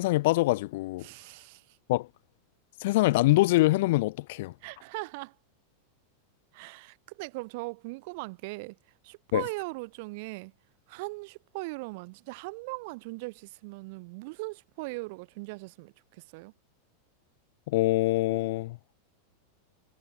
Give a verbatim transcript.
상에 빠져가지고 막 세상을 난도질 해놓으면 어떡해요? 근데 그럼 저 궁금한 게 네. 슈퍼히어로 중에 한 슈퍼히어로만 진짜 한 명만 존재할 수 있으면은 무슨 슈퍼히어로가 존재하셨으면 좋겠어요? 어,